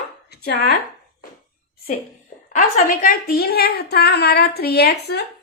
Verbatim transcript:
चार से। अब समीकरण तीन है था हमारा थ्री एक्स